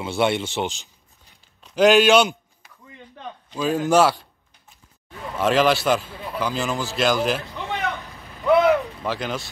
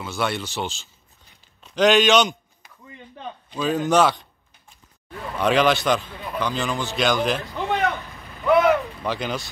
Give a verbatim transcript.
Hayırlısı olsun. Hey yan. Oyundak. Arkadaşlar kamyonumuz geldi. Bakınız.